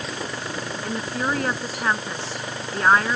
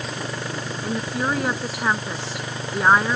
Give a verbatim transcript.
In the fury of the tempest, the iron